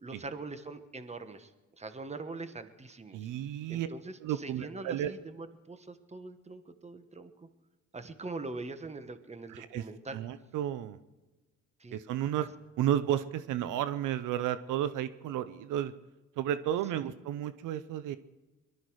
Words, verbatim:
los Sí. árboles son enormes, o sea, son árboles altísimos. Y Entonces, esos se llenan documentales así de mariposas todo el tronco, todo el tronco, así como lo veías en el doc en el documental. Exacto. Que Sí, son unos as unos bosques enormes, ¿verdad? Todos ahí coloridos. Sobre todo me Sí. gustó mucho eso de